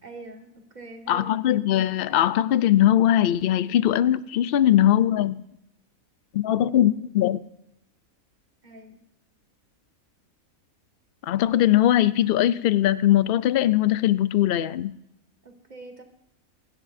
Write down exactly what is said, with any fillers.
ايوه، اوكي، فهمت. اعتقد اعتقد ان هو هي هيفيده قوي، خصوصا ان هو ان هو داخل. ايوه. اعتقد ان هو هيفيده قوي في ال- في الموضوع ده، لان هو داخل بطولة يعني. اوكي، طب